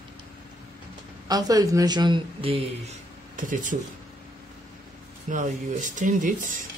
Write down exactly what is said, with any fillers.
After you've measured the thirty-two, now you extend it